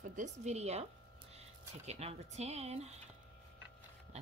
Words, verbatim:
for this video. Ticket number ten.